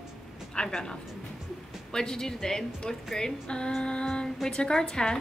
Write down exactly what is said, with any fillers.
I've got nothing. What'd you do today in fourth grade? Um, we took our test.